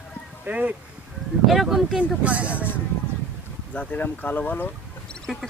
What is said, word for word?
এরকম কিন্তু করা যাবে না। জাতিরাম কালো ভালো